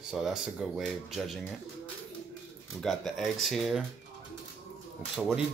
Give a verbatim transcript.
So that's a good way of judging it. We got the eggs here. So what do you